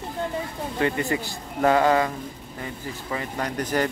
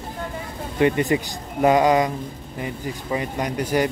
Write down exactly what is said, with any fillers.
twenty-six laang, ninety-six point nine seven.